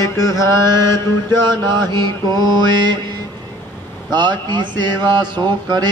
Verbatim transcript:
एक है दूजा नाही कोय, ताकि सेवा सो करे